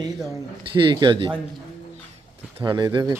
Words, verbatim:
ਠੀਕ ਹੈ ਜੀ। ਥਾਣੇ ਦੇ